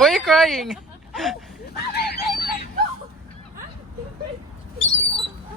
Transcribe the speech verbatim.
Why are you crying?